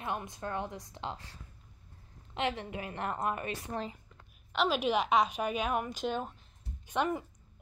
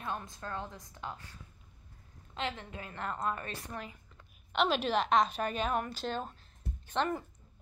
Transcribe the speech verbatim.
homes for all this stuff. I've been doing that a lot recently. I'm gonna do that after I get home too, because I'm